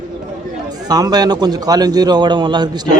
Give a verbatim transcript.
సాంబయ్య అన్న కొంచెం కాలు ఇంజూరీ అవ్వడం వల్ల హరికృష్ణ